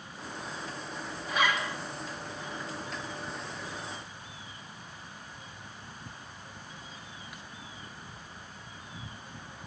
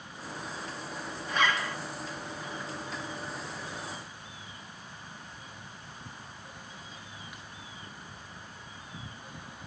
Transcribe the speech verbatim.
(no speech)